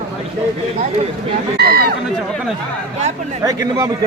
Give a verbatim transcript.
కింద బాబు